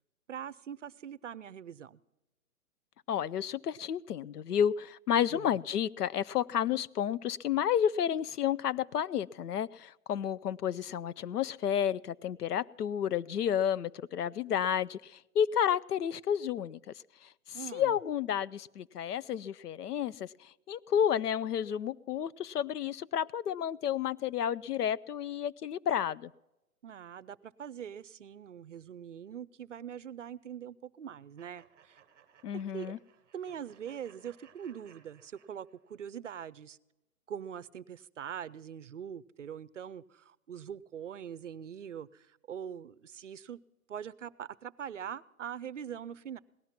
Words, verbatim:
para assim facilitar a minha revisão. Olha, eu super te entendo, viu? Mas uma Uhum. dica é focar nos pontos que mais diferenciam cada planeta, né? Como composição atmosférica, temperatura, diâmetro, gravidade e características únicas. Se Hum, algum dado explica essas diferenças, inclua, né, um resumo curto sobre isso para poder manter o material direto e equilibrado. ah, dá para fazer sim um resuminho que vai me ajudar a entender um pouco mais, né? É que Uhum. também às vezes eu fico em dúvida se eu coloco curiosidades, como as tempestades em Júpiter, ou então os vulcões em Io, ou se isso pode acapa- atrapalhar a revisão no final.